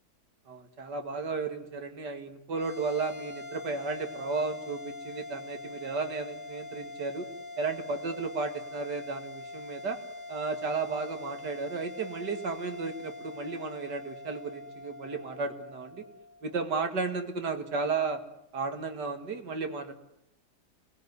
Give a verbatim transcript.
అవును. చాలా బాగా వివరించారండి. ఆ ఇన్‌ఫోలోడ్ వల్ల మీ నిద్రపై ఎలాంటి ప్రభావం చూపిచ్చింది, దాన్నైతే మీరు ఎలా నియ నియంత్రించారు, ఎలాంటి పద్ధతులు పాటిస్తున్నారనే దాని విషయం మీద ఆహ్, చాలా బాగా మాట్లాడారు. అయితే మళ్ళీ సమయం దొరికినప్పుడు మళ్ళీ మనం ఇలాంటి విషయాల గురించి మళ్ళీ మాట్లాడుకుందామండి. మీతో మాట్లాడినందుకు నాకు చాలా ఆనందంగా ఉంది. మళ్ళీ మాట్లాడు